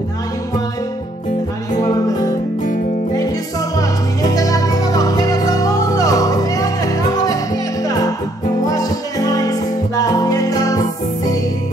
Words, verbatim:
and how you want it, and how you want to live. Thank you so much. Mi gente latina, los quiero todo el mundo. Este año estamos de fiesta. En Washington Heights, la fiesta sigue.